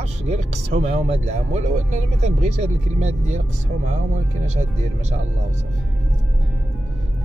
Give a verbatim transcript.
عرفتش ديال قصحوا معاهم هذا العام، ولو ان انا ما كنبغيش هاد الكلمات ديال قصحوا معاهم، ولكن اش غدير ما شاء الله وصافي.